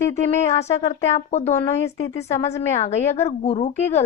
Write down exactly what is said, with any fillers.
स्थिति में आशा करते हैं आपको दोनों ही स्थिति समझ में आ गई। अगर गुरु की